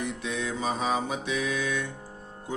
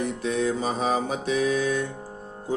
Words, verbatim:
ते महामते